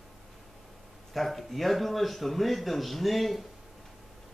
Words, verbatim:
Так, я думаю, что мы должны